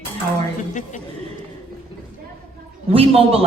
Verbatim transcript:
How are you? We mobilize.